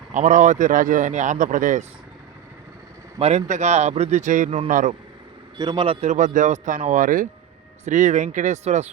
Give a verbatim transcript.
అమరావతి రాజధాని ఆంధ్రప్రదేశ్ మరింతగా అభివృద్ధి చేయనున్నారు. తిరుమల తిరుపతి దేవస్థానం వారి శ్రీ వెంకటేశ్వర